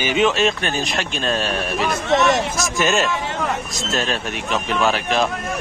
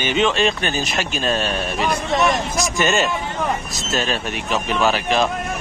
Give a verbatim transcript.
نبيعو اي قنادين. شحال حقنا بلا ستة آلاف ستة آلاف هذيك ربي البركه.